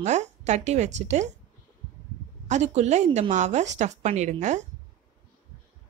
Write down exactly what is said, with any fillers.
தட்டி வச்சுட்டு அதுக்குள்ளே இந்த மாவை ஸ்டஃப் பண்ணிடுங்க.